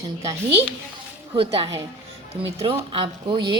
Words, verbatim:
का ही होता है। तो मित्रों, आपको ये